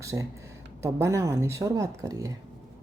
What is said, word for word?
છે. તો બનાવવાની શરૂઆત કરીએ.